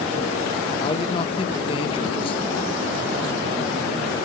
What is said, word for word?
How did not people pay attention?